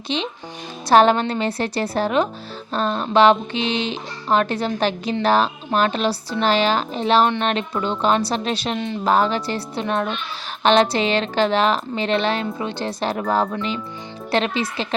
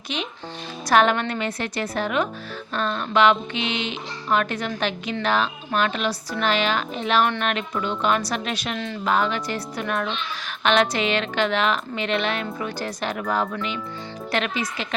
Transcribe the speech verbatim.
కి చాలామంది మెసేజ్ చేశారు. బాబుకి ఆటిజం తగ్గిందా, మాటలు వస్తున్నాయా, ఎలా ఉన్నాడు ఇప్పుడు, కాన్సన్ట్రేషన్ బాగా చేస్తున్నాడు, అలా చేయరు కదా, మీరు ఎలా ఇంప్రూవ్ చేశారు బాబుని, థెరపీస్కి ఎక్కడ